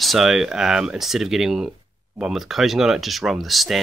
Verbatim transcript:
So um, instead of getting one with coating on it, just run with the standard